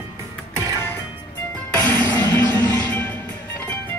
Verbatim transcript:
(no speech)